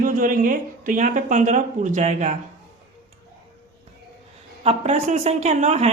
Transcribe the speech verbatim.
Zero जोड़ेंगे तो यहाँ पे पंद्रह पुर जाएगा। अब प्रश्न संख्या नौ है,